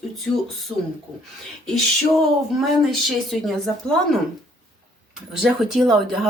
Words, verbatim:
цю сумку. І що в мене ще сьогодні за планом? Вже хотіла одягати